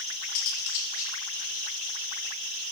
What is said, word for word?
(no speech)